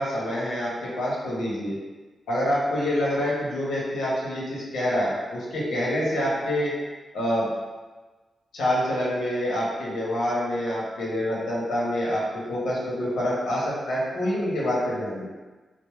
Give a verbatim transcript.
समय है आपके पास तो दीजिए। अगर आपको ये लग रहा है कि जो व्यक्ति आपसे ये चीज कह रहा है उसके कहने से आपके अ, चाल चलन में, आपके व्यवहार में, आपके निरंतरता में, आपके फोकस में कोई फर्क आ सकता है, तो ही उनके बात पे ध्यान दीजिए।